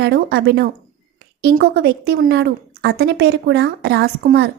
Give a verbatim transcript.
అభినవ్. ఇంకొక వ్యక్తి ఉన్నాడు, అతని పేరు కూడా రాజ్ కుమార్.